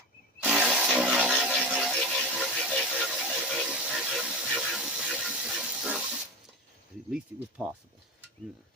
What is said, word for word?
At least it was possible. Yeah.